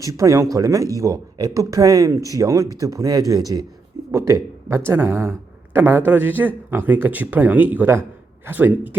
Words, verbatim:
G 프라임 영 구하려면 이거 F 프라임 G 영을 밑으로 보내줘야지. 뭐 어때? 맞잖아. 딱 맞아떨어지지? 아, 그러니까 G 프라임 영이 이거다. 할 수 있겠지.